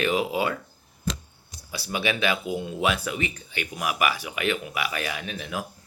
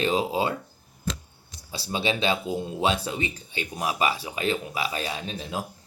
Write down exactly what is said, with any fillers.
or mas maganda kung once a week ay pumapasok kayo kung kakayanin, ano.